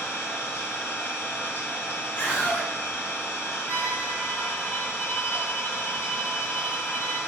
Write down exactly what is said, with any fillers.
(no speech)